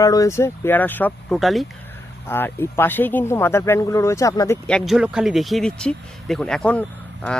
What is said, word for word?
রয়েছে পেয়ারার সব টোটালি। আর এই পাশেই কিন্তু মাদার প্ল্যান্টগুলো রয়েছে, আপনাদের এক ঝলক খালি দেখিয়ে দিচ্ছি। দেখুন এখন